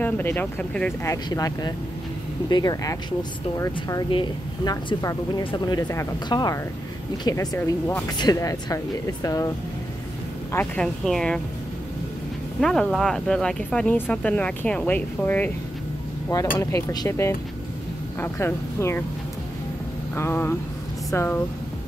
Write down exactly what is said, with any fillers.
but they don't come because there's actually like a bigger actual store, Target, not too far. But when you're someone who doesn't have a car, you can't necessarily walk to that Target. So I come here, not a lot, but like if I need something and I can't wait for it, or I don't want to pay for shipping, I'll come here. Um, so